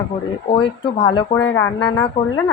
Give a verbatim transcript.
করে ও একটু ভালো করে রান্না না করলে না